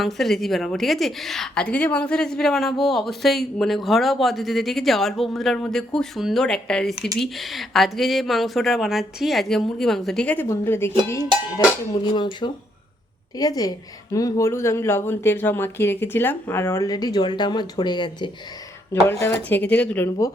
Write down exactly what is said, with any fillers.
মাংসের রেসিপি বানাবো, ঠিক আছে। আজকে যে মাংসের রেসিপিটা বানাবো অবশ্যই মানে ঘরোয়া পদ্ধতিতে, ঠিক আছে, অল্প মশলার মধ্যে খুব সুন্দর একটা রেসিপি। আজকে যে মাংসটা বানাচ্ছি আজকে মুরগি মাংস, ঠিক আছে। বন্ধুরা দেখিয়ে দিই, এটা হচ্ছে মুরগি মাংস, ঠিক আছে। নুন হলুদ আমি লবণ তেল সব মাখিয়ে রেখেছিলাম, আর অলরেডি জলটা আমার ঝরে গেছে। জলটা আবার ছেঁকে ছেঁকে তুলে নেবো।